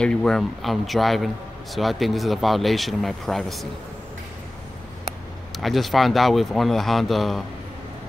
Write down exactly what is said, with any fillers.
everywhere I'm, I'm driving. So I think this is a violation of my privacy. I just found out with one of the Honda